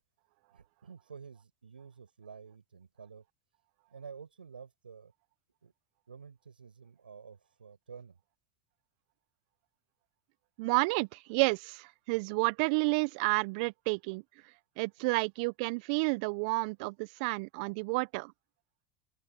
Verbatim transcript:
for his use of light and color. And I also love the romanticism of uh, Turner. Monet, yes, his water lilies are breathtaking. It's like you can feel the warmth of the sun on the water.